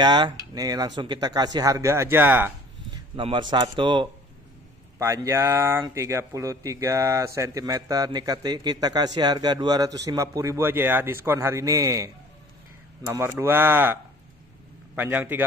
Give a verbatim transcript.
Ya, nih langsung kita kasih harga aja. Nomor satu, panjang tiga puluh tiga sentimeter, nih kita kasih harga dua ratus lima puluh ribu aja ya, diskon hari ini. Nomor dua, panjang tiga